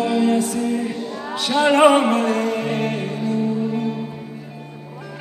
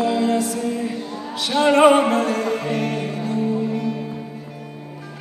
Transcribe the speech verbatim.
שלום עלינו.